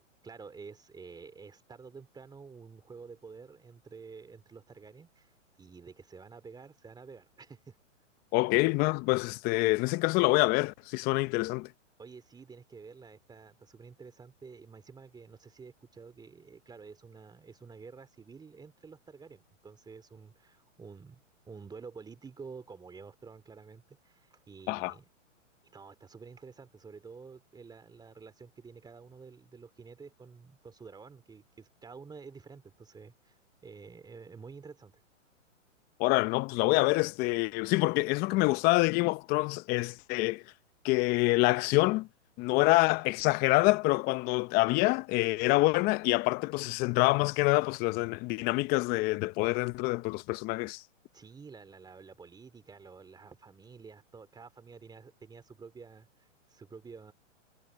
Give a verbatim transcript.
Claro, es, eh, es tarde o temprano un juego de poder entre, entre los Targaryen y de que se van a pegar, se van a pegar. Ok, no, pues este, en ese caso lo voy a ver, sí suena interesante. Oye, sí, tienes que verla, está está súper interesante. Y más encima que no sé si he escuchado que, eh, claro, es una, es una guerra civil entre los Targaryen. Entonces es un, un, un duelo político como Game of Thrones, claramente. Y, Ajá. y no, está súper interesante, sobre todo eh, la, la relación que tiene cada uno del- de, los jinetes con, con su dragón, que, que cada uno es diferente. Entonces eh, es muy interesante. Ahora, no, pues la voy a ver, este, sí, porque es lo que me gustaba de Game of Thrones, este, que la acción no era exagerada, pero cuando había, eh, era buena, y aparte, pues se centraba más que nada, pues en las din- dinámicas de, de poder dentro de pues, los personajes. Sí, la, la, la, la política, lo- las familias, todo, cada familia tenía, tenía su propia, su propia